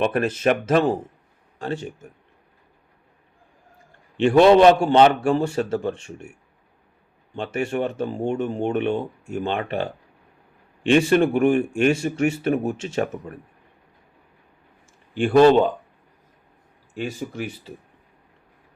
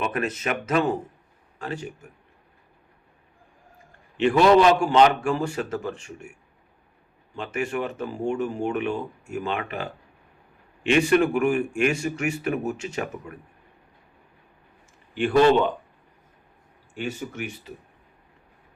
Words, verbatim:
ఒకని శబ్దము అని చెప్పాను. యెహోవాకు మార్గము సిద్ధపరచుడి. మత్తయి సువార్త మూడు మూడులో ఈ మాట యేసును గురు యేసుక్రీస్తును గూర్చి చెప్పబడింది. యెహోవా యేసుక్రీస్తు